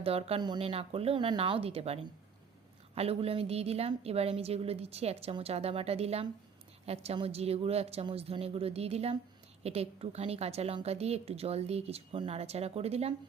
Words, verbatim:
দরকার মনে না করলে ওনারা নাও দিতে পারেন। আলুগুলো আমি দিয়ে দিলাম। এবার আমি যেগুলো দিচ্ছি, এক চামচ আদা বাটা দিলাম, এক চামচ জিরে গুঁড়ো, এক চামচ ধনে গুঁড়ো দিয়ে দিলাম। এটা একটুখানি কাঁচা লঙ্কা দিয়ে একটু জল দিয়ে কিছুক্ষণ নাড়াচাড়া করে দিলাম।